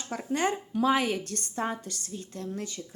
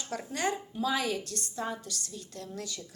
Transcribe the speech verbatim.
партнер має дістати свій таємничий